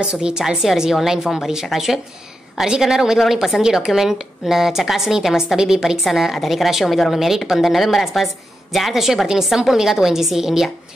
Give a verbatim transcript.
સુધી ચાલશે અરજી ઓનલાઈન ફોર્મ ભરી શકાશે. અરજી કરનાર ઉમેદવારોની પસંદગી ડોક્યુમેન્ટ ચકાસણી તેમજ તબીબી પરીક્ષાના આધારે કરાશે. ઉમેદવારોનું મેરિટ પંદર નવેમ્બર આસપાસ જાહેર થશે. ભરતીની સંપૂર્ણ વિગત ઓએનજીસી ઇન્ડિયા